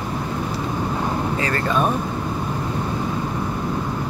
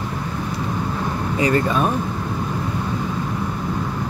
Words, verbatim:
Here we go.